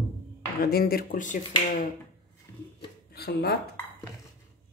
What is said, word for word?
غادي ندير كلشي في الخلاط.